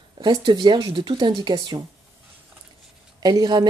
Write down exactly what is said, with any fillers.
reste vierge de toute indication. Elle ira